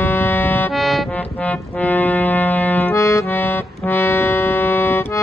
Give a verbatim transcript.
(no speech)